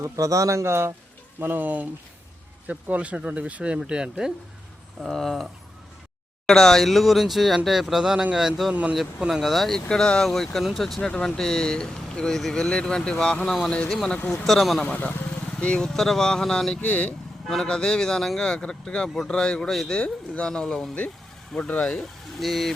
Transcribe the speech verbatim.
ప్రధానంగా మనం చెప్పుకోవాల్సినటువంటి విషయం ఏమిటి అంటే ఇక్కడ ఇల్లు గురించి అంటే ప్రధానంగా ఎంతో మనం చెప్పుకున్నాం కదా. ఇక్కడ ఇక్కడ నుంచి వచ్చినటువంటి ఇది వెళ్ళేటువంటి వాహనం అనేది మనకు ఉత్తరం అన్నమాట. ఈ ఉత్తర వాహనానికి మనకు అదే విధానంగా కరెక్ట్గా బొడ్రాయి కూడా ఇదే విధానంలో ఉంది. బొడ్రాయి ఈ